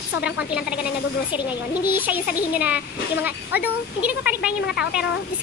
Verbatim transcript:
Sobrang konti lang talaga na nag-grocery ngayon. Hindi siya yung sabihin nyo na yung mga, although hindi nagpapanikbayan yung mga tao, pero